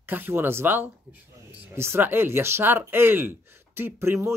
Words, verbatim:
Как его назвал? Исраэль, Яшар Эль. Ты прямой